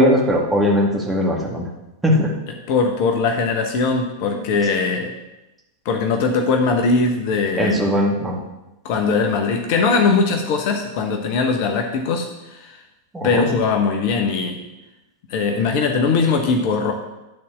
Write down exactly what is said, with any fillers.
pero obviamente soy del Barcelona. Por, por la generación, porque, porque no te tocó el Madrid Eso es de bueno, no. cuando era el Madrid, que no ganó muchas cosas cuando tenía los Galácticos, pero Oh, jugaba muy bien y eh, imagínate, en un mismo equipo, Ro-